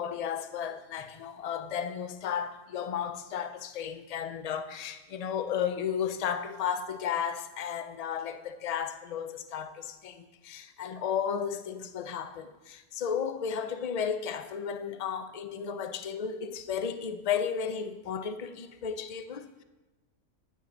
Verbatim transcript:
body as well, like you know uh, then you start your mouth start to stink, and uh, you know uh, you will start to pass the gas, and uh, like the gas will also start to stink, and all these things will happen. So we have to be very careful when uh, eating a vegetable. It's very very very important to eat vegetables,